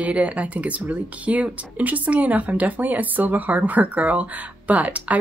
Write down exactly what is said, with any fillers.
it and I think it's really cute. Interestingly enough, I'm definitely a silver hardware girl, but I